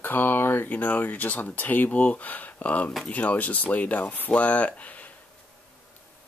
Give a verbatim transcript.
car, you know, you're just on the table, um, you can always just lay it down flat.